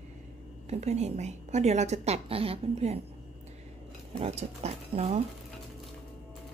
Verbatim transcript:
เพื่อนๆเห็นไหมเพราะเดี๋ยวเราจะตัดนะคะเพื่อนๆเราจะตัดเนาะ